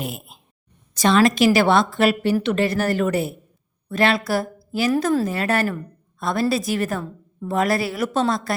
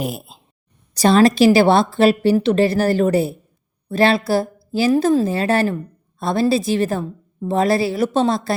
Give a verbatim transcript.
ചാണക്യൻ്റെ വാക്കുകൾ പിന്തുടരുന്നതിലൂടെ ഒരാൾക്ക് എന്തും നേടാനും അവൻ്റെ ജീവിതം വളരെ എളുപ്പമാക്കാൻ